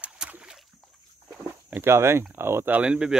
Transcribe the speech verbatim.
Vem cá, vem. A outra além de beber.